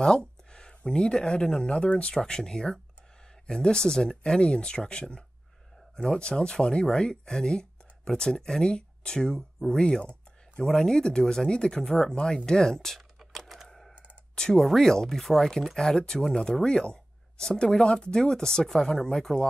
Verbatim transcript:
Well, we need to add in another instruction here, and this is an any instruction. I know it sounds funny, right? Any, but it's an any to real. And what I need to do is I need to convert my dent to a reel before I can add it to another reel. Something we don't have to do with the SLC five hundred Microloc